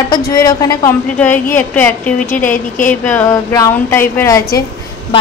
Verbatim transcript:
তারপর জুয়ের ওখানে কমপ্লিট হয়ে গিয়ে একটু অ্যাক্টিভিটির এইদিকে গ্রাউন্ড টাইপের আছে